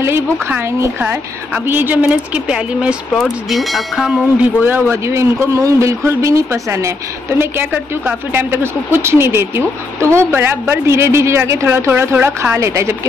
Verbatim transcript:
पहले ही वो खाए नहीं खाए। अब ये जो मैंने इसकी प्याली में स्प्राउट्स दी, अक्खा मूंग भिगोया हुआ दी, इनको मूंग बिल्कुल भी नहीं पसंद है। तो मैं क्या करती हूँ, काफ़ी टाइम तक उसको कुछ नहीं देती हूँ, तो वो बराबर धीरे धीरे जाके थोड़ा थोड़ा थोड़ा खा लेता है। जबकि